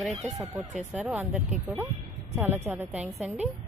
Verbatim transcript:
ఎవరైతే సపోర్ట్ చేశారో అందరికీ కూడా చాలా చాలా థ్యాంక్స్ అండి.